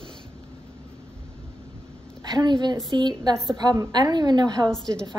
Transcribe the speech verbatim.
I don't even see, that's the problem. I don't even know how else to define